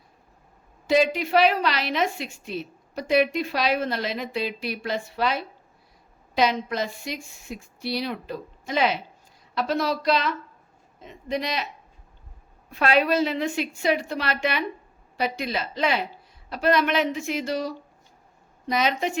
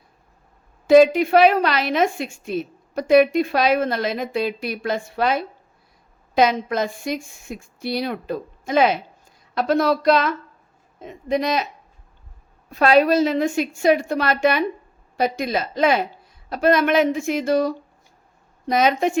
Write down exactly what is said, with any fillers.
Thirty five minus sixteen. ഇപ്പോൾ thirty five എന്നുള്ളതിന് thirty plus five, ten plus six, sixteen ഇട്ടു അല്ലേ. അപ്പം നോക്കുക, ഇതിന് ഫൈവിൽ നിന്ന് സിക്സ് എടുത്ത് മാറ്റാൻ പറ്റില്ല അല്ലേ. അപ്പോൾ നമ്മൾ എന്ത് ചെയ്തു, നേരത്തെ